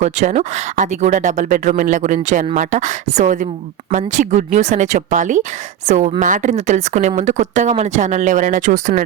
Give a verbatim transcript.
తీసుకొచ్చాను. అది కూడా డబుల్ బెడ్రూమ్ ఇళ్ళ గురించి అనమాట. సో ఇది మంచి గుడ్ న్యూస్ అనే చెప్పాలి. సో మ్యాటర్ ఇంత తెలుసుకునే ముందు కొత్తగా మన ఛానల్ని ఎవరైనా చూస్తున్నట్టు